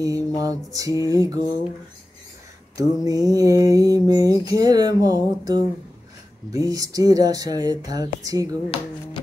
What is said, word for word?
মাগছি গো তুমি এই মেঘের মতো বৃষ্টির আশায় থাকছি গো।